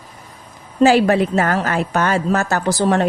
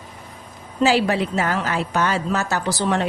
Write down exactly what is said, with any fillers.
Naibalik na ang iPad matapos umano'y